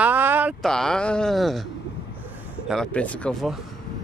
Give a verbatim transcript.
Ah, tá. Ela pensa que eu vou...